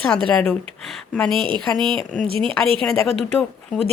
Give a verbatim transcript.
চাঁদরা root, মানে এখানে যিনি, আর এখানে দেখো দুটো